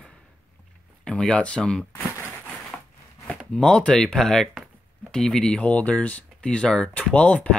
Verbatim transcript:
And we got some multi-pack D V D holders. These are twelve pack.